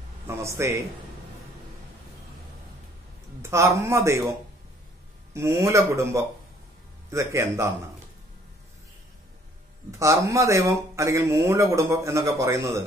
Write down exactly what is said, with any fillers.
നമസ്തേ. ധർമ്മദൈവം, മൂലകുടുംബം, ഇതൊക്കെ എന്താണെന്നാണ്. ധർമ്മദൈവം അല്ലെങ്കിൽ മൂലകുടുംബം എന്നൊക്കെ പറയുന്നത്